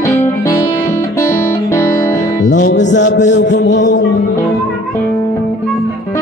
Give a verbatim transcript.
Long as I've been from home,